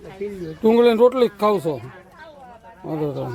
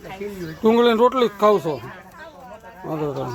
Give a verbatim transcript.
ડુંગળીની રોટલી જ ખાવ છો?